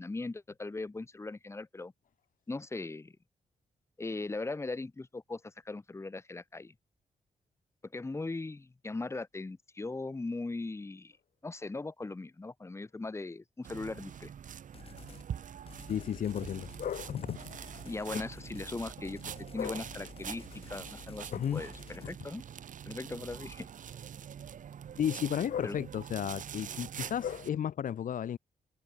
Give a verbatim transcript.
tal vez buen celular en general, pero no sé, eh, la verdad me daría incluso cosa sacar un celular hacia la calle, porque es muy llamar la atención, muy, no sé, no va con lo mío, no va con lo mío, yo soy más de un celular discreto. Sí, sí, cien por ciento. Y ya bueno, eso si le sumas que yo que sé, tiene buenas características, algo así, uh-huh. Pues perfecto, ¿no? Perfecto para mí. Sí, sí, para mí es perfecto, o sea, quizás es más para enfocado a alguien